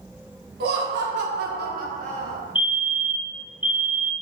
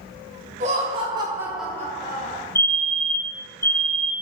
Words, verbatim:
(no speech)